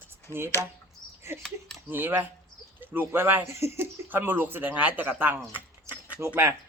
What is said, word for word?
หนีไปหนีไปลูกไปไปขั้นบุลูกเสด็จหายแต่กระตังลูกแม่